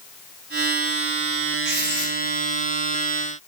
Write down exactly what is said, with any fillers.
(no speech)